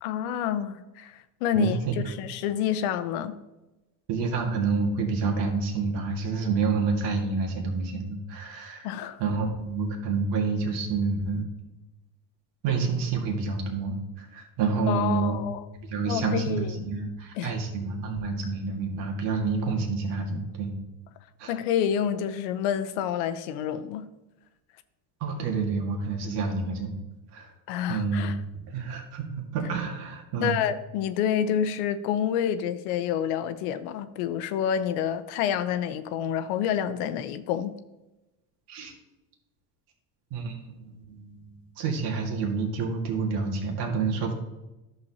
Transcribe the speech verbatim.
啊，那你就对这个是实际上呢？实际上可能会比较感性吧，其实是没有那么在意那些东西的。然后我可能会就是内心戏会比较多，然后哦，会比较那我可相信那些以，爱情啊、浪漫之类的，明白？比较容易共情其他人。对，那可以用就是闷骚来形容吗？哦，对对对，我可能是这样一个人。啊，嗯那嗯，你对就是宫位这些有了解吗？比如说你的太阳在哪一宫，然后月亮在哪一宫？嗯，这些还是有一丢丢了解，但不能说